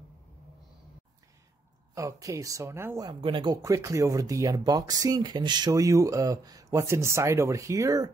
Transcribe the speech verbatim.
Okay, so now I'm gonna go quickly over the unboxing and show you uh, what's inside over here.